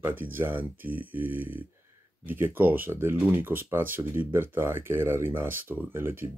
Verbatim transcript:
simpatizzanti eh, di che cosa? Dell'unico spazio di libertà che era rimasto nelle tivù.